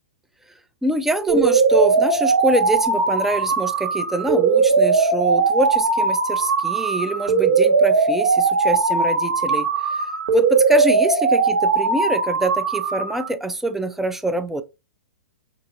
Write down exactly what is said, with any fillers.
Ну, я думаю, что в нашей школе детям бы понравились, может, какие-то научные шоу, творческие мастерские или, может быть, день профессий с участием родителей. Вот подскажи, есть ли какие-то примеры, когда такие форматы особенно хорошо работают?